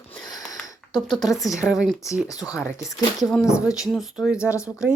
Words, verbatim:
Тобто тридцять гривень ці сухарики. Скільки вони, звичайно, стоять зараз в Україні?